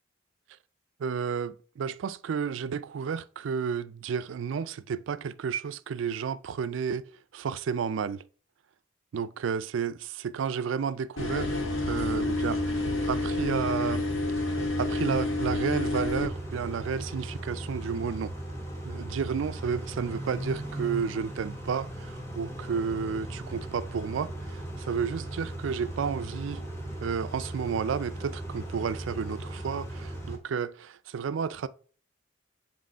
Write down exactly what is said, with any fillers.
Heu, bah, je pense que j'ai découvert que dire non, c'était pas quelque chose que les gens prenaient forcément mal. Donc, heu, c'est c'est quand j'ai vraiment découvert, heu, ou bien appris à appris la la réelle valeur ou bien la réelle signification du mot non. Heu, dire non, ça veut ça ne veut pas dire que je ne t'aime pas ou que tu comptes pas pour moi. Ça veut juste dire que j'ai pas envie, heu, en ce moment-là, mais peut-être qu'on pourra le faire une autre fois. Donc, heu, c'est vraiment attra